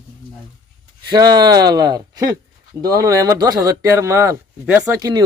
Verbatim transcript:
শালার দোকান আমার দশ হাজার টাকার মাল বেচা কিনি